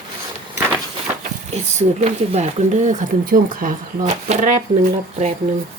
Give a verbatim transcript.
เอ็ดสูตรลงจากบาทกันเด้อค่ะท่านผู้ชมค่ะรอแป๊บหนึ่งรอแป๊บหนึ่ง